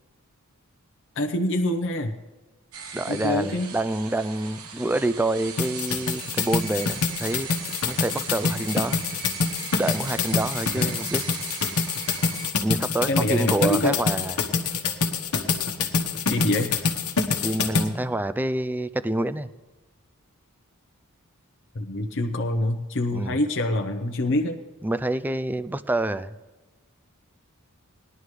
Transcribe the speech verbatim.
À, phim dễ thương ha. Đợi Ok ra ok. này, đăng đăng bữa đi coi cái Thunderbolt về nè, thấy mấy tay bắt đầu hai phim đó, đợi mỗi hai phim đó thôi chứ không biết. Như sắp tới Em có mà giờ phim này mình phải của biết Thái Hòa, phim gì vậy? phim mình Thái Hòa với Ca Sĩ Nguyễn này. Mình chưa coi nữa, chưa Ừ. thấy trailer cũng chưa biết á. Mới thấy cái poster rồi.